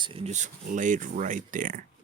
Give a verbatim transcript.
and just lay it right there.